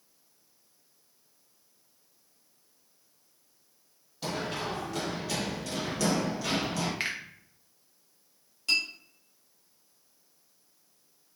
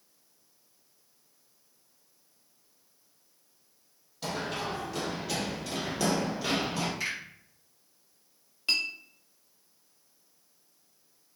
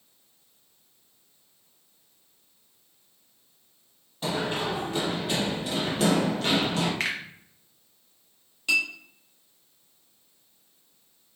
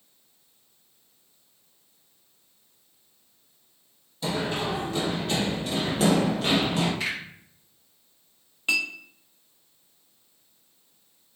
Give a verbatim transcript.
(no speech)